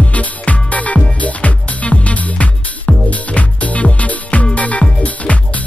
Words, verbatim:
(no speech)